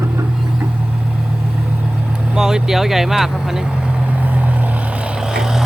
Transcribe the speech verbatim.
หม้อก๋วยเตี๋ยวใหญ่มากครับคันนี้